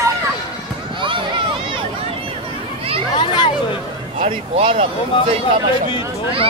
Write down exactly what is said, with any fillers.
Ari, bora, vamos aí, tá,